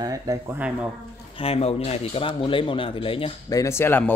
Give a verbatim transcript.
Đấy, đây có hai màu. Hai màu như này thì các bác muốn lấy màu nào thì lấy nhá. Đây nó sẽ là màu